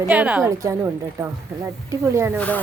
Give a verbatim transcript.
കളിക്കാനും ഉണ്ട് കേട്ടോ. നല്ല അടിപൊളിയാണ് ഇവിടെ.